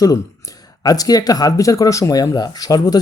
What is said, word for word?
চলুন আজকে একটা হাত বিচার করার সময় আমরা সর্বদা